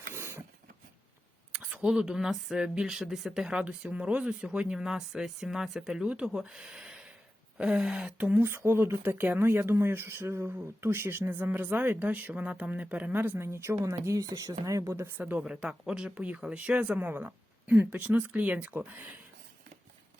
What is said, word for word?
З холоду в нас більше десяти градусів морозу, сьогодні в нас сімнадцяте лютого, тому з холоду таке. Ну, я думаю, що туші ж не замерзають, да, що вона там не перемерзне, нічого, надіюся, що з нею буде все добре. Так, отже, поїхали. Що я замовила? Почну з клієнтського.